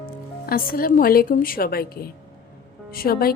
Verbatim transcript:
আসসালামু আলাইকুম সবাইকে সবাই